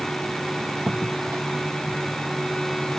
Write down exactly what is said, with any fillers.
(no speech)